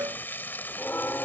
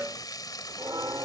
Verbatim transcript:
(no speech)